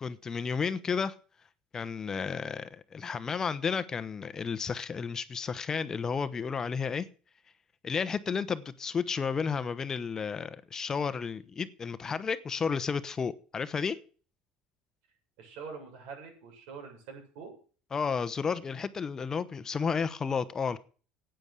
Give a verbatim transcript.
كنت من يومين كده، كان آه، الحمام عندنا كان السخ... مش بيسخان، اللي هو بيقولوا عليها ايه، اللي هي الحتة اللي انت بتسويتش ما بينها ما بين ال- الشاور الايد المتحرك والشاور اللي ثابت فوق، عارفها دي؟ الشاور المتحرك والشاور اللي ثابت فوق. اه، زرار الحتة اللي هو بيسموها ايه، خلاط، اه.